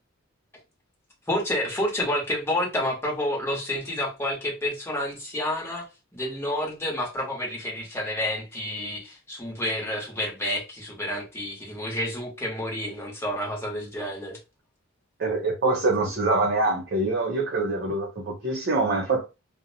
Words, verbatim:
Forse, forse qualche volta, ma proprio l'ho sentito a qualche persona anziana del nord, ma proprio per riferirsi ad eventi super, super vecchi, super antichi, tipo Gesù che morì, non so, una cosa del genere. E, e forse non si usava neanche. Io, io credo di averlo usato pochissimo, ma infatti